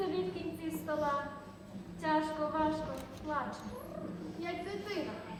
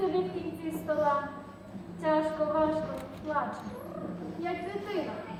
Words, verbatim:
Сидить в кінці стола, тяжко, важко плаче, як дитина.